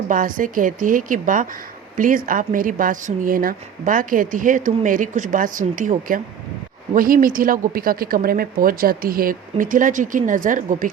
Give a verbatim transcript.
बा से कहती है कि बा प्लीज़ आप मेरी बात सुनिए ना। बा कहती है तुम मेरी कुछ बात सुनती हो क्या। वही मिथिला गोपिका के कमरे में पहुंच जाती है। मिथिला जी की नज़र गोपिका